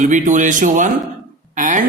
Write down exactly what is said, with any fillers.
will be two ratio one and